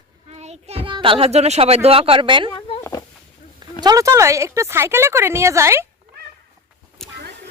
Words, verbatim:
তালহার জন্য সবাই দোয়া করবেন। চলো চলো একটু সাইকেলে করে নিয়ে যাই।